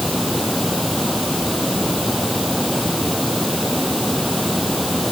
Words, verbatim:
(no speech)